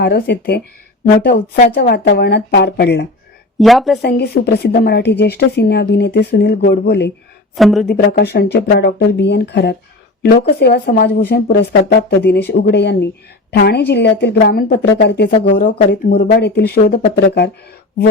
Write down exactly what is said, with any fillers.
आरस येथे मोठ्या उत्साहाच्या वातावरणात पार पडला। या प्रसंगी सुप्रसिद्ध मराठी ज्येष्ठ सिने अभिनेते सुनील गोडबोले, समृद्धी प्रकाशनचे प्रा डॉक्टर बी एन खरात, लोकसेवा समाजभूषण पुरस्कार प्राप्त दिनेश उघडे यांनी ठाणे जिल्ह्यातील ग्रामीण पत्रकारितेचा गौरव करीत मुरबाड येथील शोध पत्रकार व